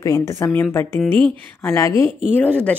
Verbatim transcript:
ఎంత సమయం పట్టింది, అలాగే ఈరోజు దర్శనం